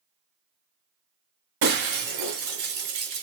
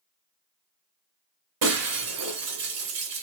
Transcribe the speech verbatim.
(no speech)